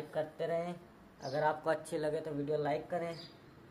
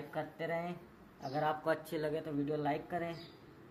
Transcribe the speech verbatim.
करते रहें। अगर आपको अच्छी लगे तो वीडियो लाइक करें।